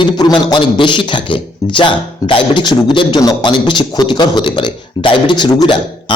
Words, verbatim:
পরিমাণ অনেক বেশি থাকে, যা ডায়াবেটিক্স রোগীদের জন্য অনেক বেশি ক্ষতিকর হতে পারে। ডায়াবেটিক্স রোগীরা